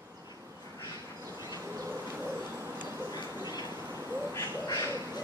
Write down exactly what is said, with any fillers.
(no speech)